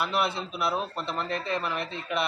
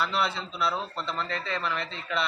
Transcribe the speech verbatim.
ఆందోళన చెందుతున్నారు. కొంతమంది అయితే మనమైతే ఇక్కడ